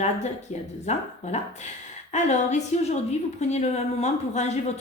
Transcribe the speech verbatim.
Jade qui a deux ans, voilà. Alors, et si aujourd'hui vous preniez le moment pour ranger votre